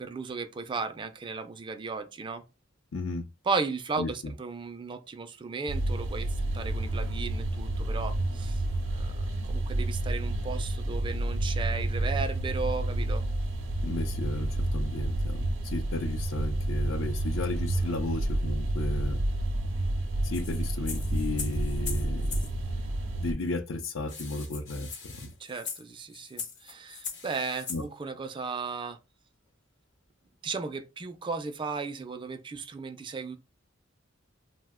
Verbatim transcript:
per l'uso che puoi farne anche nella musica di oggi, no? Mh-mh. Poi il flauto Sì, è sì. sempre un ottimo strumento, lo puoi effettare con i plugin e tutto, però, uhm, comunque devi stare in un posto dove non c'è il reverbero, capito? Beh sì, avere un certo ambiente anche. Sì, per registrare anche vabbè, se già registri la voce comunque sì, per gli strumenti de devi attrezzarti in modo corretto. Certo, sì, sì, sì. Beh, è No. comunque una cosa diciamo che più cose fai, secondo me più strumenti sai u